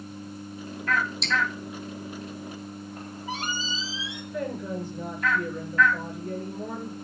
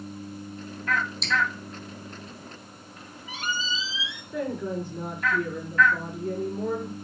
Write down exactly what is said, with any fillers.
England's not here in the body anymore.